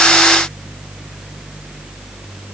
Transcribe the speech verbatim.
(no speech)